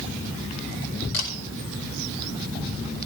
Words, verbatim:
(no speech)